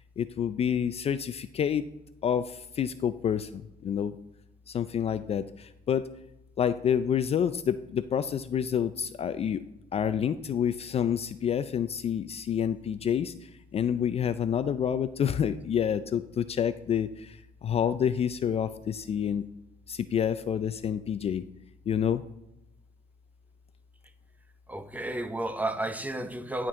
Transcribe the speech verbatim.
It will be certificate of physical person, you know, something like that. But like the results, the, the process results are, you, are linked with some C P F and C, CNPJs, and we have another robot to yeah to, to check the how the history of the C N, C P F or the C N P J, you know. Okay, well, I, I see that you have